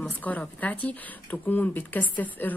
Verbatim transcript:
المسكرة بتاعتي تكون بتكثف